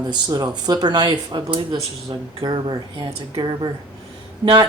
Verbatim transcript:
This little flipper knife, I believe this is a Gerber. Yeah, it's a Gerber. Not